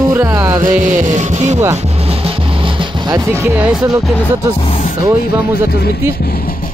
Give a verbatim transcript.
de Tigua. Así que eso es lo que nosotros hoy vamos a transmitir.